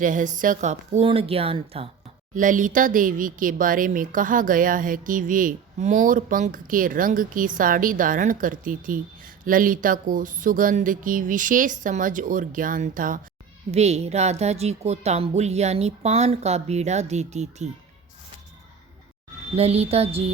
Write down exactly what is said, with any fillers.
रहस्य का पूर्ण ज्ञान था। ललिता देवी के बारे में कहा गया है कि वे मोर पंख के रंग की साड़ी धारण करती थी। ललिता को सुगंध की विशेष समझ और ज्ञान था। वे राधा जी को तांबुल यानी पान का बीड़ा देती थी। ललिता जी